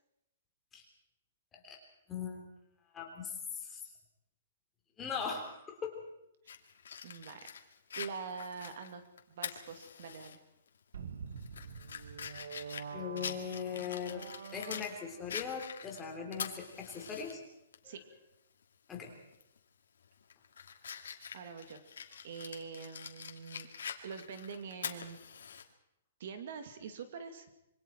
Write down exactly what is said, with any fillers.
Ehm, s- no. Vale. La Anna vai spus Melody. Eh, ¿Es un accesorio? O sea, ¿venden acce- accesorios? Sí, Ok. ahora voy yo. Em, ¿los venden en tiendas y súperes?